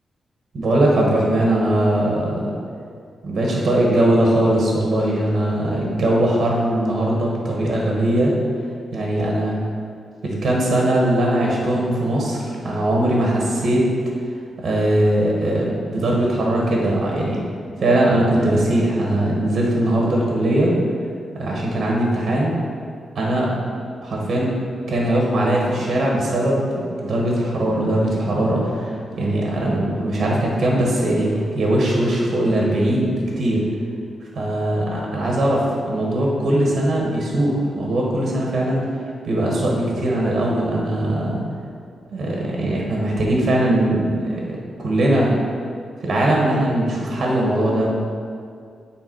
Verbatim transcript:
بقول لك عبد الرحمن، انا مبقتش طايق الجو ده خالص. والله انا الجو حر النهارده بطريقه غبيه. يعني انا الكام سنه اللي انا عشتهم في مصر انا عمري ما حسيت آه، آه، بدرجه حراره كده. يعني فعلا انا كنت بسيح. انا نزلت النهارده الكليه عشان كان عندي امتحان. انا حرفيا كان هيغمى عليا في الشارع بسبب درجة الحرارة درجة الحرارة يعني انا مش عارف كانت كام، بس يعني هي وش وش فوق الأربعين بكتير. فانا عايز اعرف الموضوع كل سنة بيسوء. الموضوع كل سنة فعلا بيبقى أسوأ بكتير عن الأول. أنا آه، يعني احنا محتاجين فعلا آه، كلنا في العالم ان احنا نشوف حل للموضوع ده.